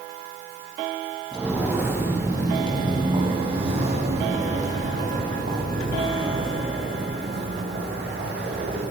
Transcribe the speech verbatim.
(no speech)